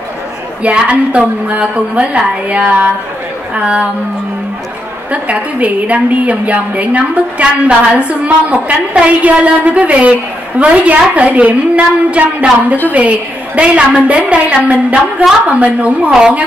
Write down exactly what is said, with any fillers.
Dạ, anh Tùng cùng với lại uh, uh, tất cả quý vị đang đi vòng vòng để ngắm bức tranh, và Hạnh Xuân mong một cánh tay giơ lên thưa quý vị, với giá khởi điểm năm trăm đồng thưa quý vị. Đây là mình đến đây là mình đóng góp và mình ủng hộ nha